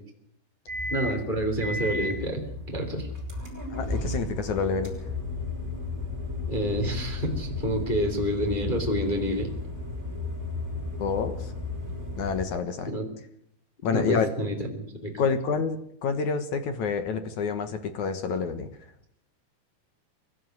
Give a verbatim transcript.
No, es por algo se llama Solo Leveling, claro, claro, claro. Ah, ¿y qué significa Solo Leveling? Eh, como que subir de nivel o subiendo de nivel. Oh, no, le sabe, le sabe. No, Bueno, no, y a pues a ver, mí también se me cae. ¿cuál, cuál, cuál diría usted que fue el episodio más épico de Solo Leveling?